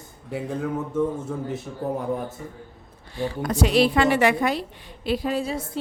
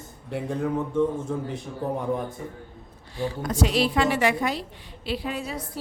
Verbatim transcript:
বেঙ্গলের মধ্যে ওজন বেশি কম আরও আছে। আচ্ছা এইখানে দেখাই, এখানে যে